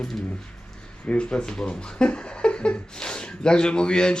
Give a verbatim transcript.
My już plecy bolą. Także mówiłem